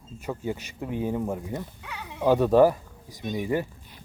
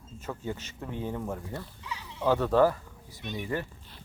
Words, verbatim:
Çok yakışıklı bir yeğenim var benim. Adı da, ismi neydi?